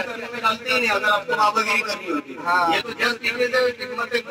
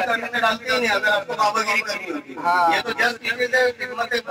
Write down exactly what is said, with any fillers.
करने में डालते ही नहीं अगर आपको बाबागिरी करनी होती है। ये तो जस्ट